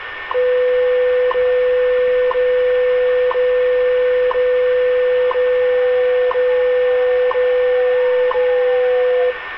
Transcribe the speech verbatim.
(no speech)